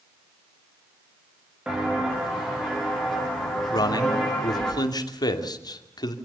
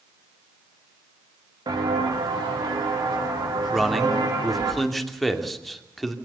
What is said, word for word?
Running with clenched fists